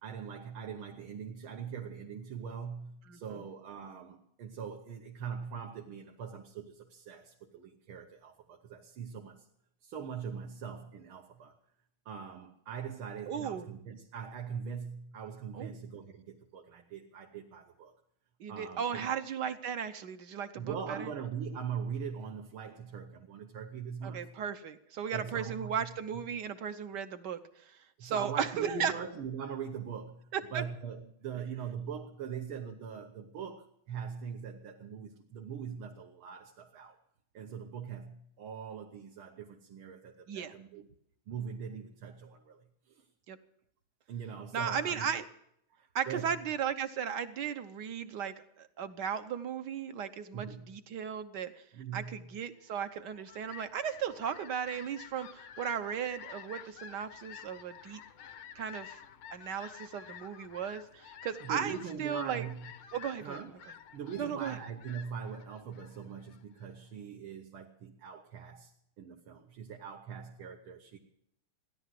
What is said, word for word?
I didn't like I didn't like the ending. Too, I didn't care for the ending too well. Mm-hmm. So um, and so it, it kind of prompted me. And plus, I'm still just obsessed with the lead character Elphaba because I see so much so much of myself in Elphaba. Um, I decided and I was convinced. I, I convinced. I was convinced Ooh. to go ahead and get the book, and I did. I did buy the book. You did. Um, oh, and how did you like that? Actually, did you like the book well, better? I'm gonna read. I'm gonna read it on the flight to Turkey. I'm going to Turkey this month. Okay, perfect. So we got and a person so, who watched the movie and a person who read the book. So, so I the movie first, and I'm gonna read the book. But the, the you know the book because they said the, the the book has things that that the movies the movies left a lot of stuff out, and so the book has all of these uh, different scenarios that the, yeah. that the movie, movie didn't even touch on really. Yep. And you know. So, no, I mean um, I. I, cause I did, like I said, I did read like about the movie, like as much detailed that I could get so I could understand. I'm like, I can still talk about it, at least from what I read of what the synopsis of a deep kind of analysis of the movie was. Cause the I still why, like, oh, go ahead, go ahead. Go ahead. The reason no, no, why I identify with Elphaba so much is because she is like the outcast in the film. She's the outcast character. She